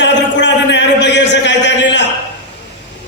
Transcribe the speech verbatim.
ಕೂಡ ಅದನ್ನ ಯಾರು ಬಗೆಹರಿಸಕ್ ಆಯ್ತಾ ಇರ್ಲಿಲ್ಲ.